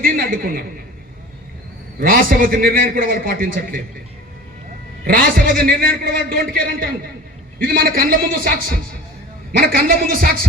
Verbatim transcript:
దీన్ని అడ్డుకున్నారు. రాష్ట్రపతి నిర్ణయాన్ని కూడా వాళ్ళు పాటించట్లేదు. రాష్ట్రపతి నిర్ణయాన్ని కూడా వాళ్ళు డోంట్ కేర్ అంటారు. ఇది మన కళ్ళ ముందు సాక్ష్యం, మన కళ్ళ ముందు సాక్ష్యం.